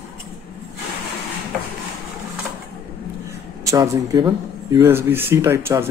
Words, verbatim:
Charging cable, U S B C type charging.